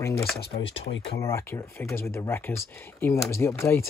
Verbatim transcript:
bring us, I suppose, toy colour accurate figures with the Wreckers, even though it was the update.